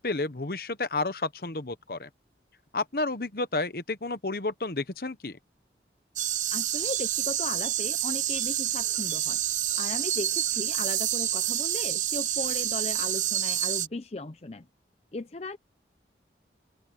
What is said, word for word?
পেলে ভবিষ্যতে আরো স্বাচ্ছন্দ্য বোধ করে। আপনার অভিজ্ঞতায় এতে কোনো পরিবর্তন দেখেছেন কি? আসলে ব্যক্তিগত আলাপে অনেকেই বেশি স্বাচ্ছন্দ্য হন। আর আমি দেখেছি আলাদা করে কথা বললে কেউ পরে দলের আলোচনায় আরো বেশি অংশ নেন। এছাড়া